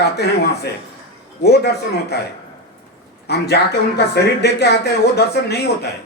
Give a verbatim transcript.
आते हैं वहां से वो दर्शन होता है। हम जाके उनका शरीर देख के आते हैं वो दर्शन नहीं होता है।